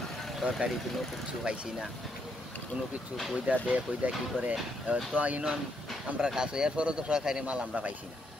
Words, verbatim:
তরকারি কোনো কিছু পাইছি না, কোনো কিছু কইদা দে কইদা কী করে তো ইনো আমরা কাছে এরপরও তো সরকারি মাল আমরা পাইছি না।